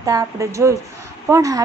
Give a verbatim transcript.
આપણે જોયું પણ